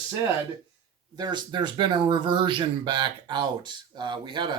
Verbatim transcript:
said, there's there's been a reversion back out. Uh, we had a